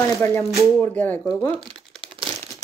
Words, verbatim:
Per gli hamburger, eccolo qua.